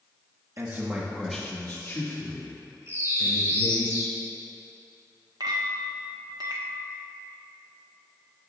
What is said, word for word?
answer my questions truthfully. And it made